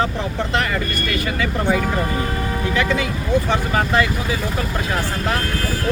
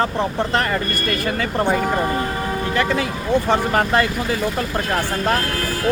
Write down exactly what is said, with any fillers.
ਪ੍ਰੋਪਰਤਾ administration ਨੇ provide ਕਰਾਉਣੀ ਹੈ, ਠੀਕ ਹੈ ਕਿ ਨਹੀਂ। ਉਹ ਫਰਜ਼ ਬਣਦਾ ਇੱਥੋਂ ਦੇ ਲੋਕਲ ਪ੍ਰਸ਼ਾਸਨ ਦਾ।